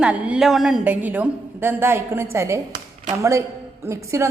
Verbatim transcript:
നല്ലവണ്ണം ഉണ്ടെങ്കിലും ഇതെന്താ അയക്കണമെന്ന് വെച്ചാൽ നമ്മൾ മിക്സിയിൽ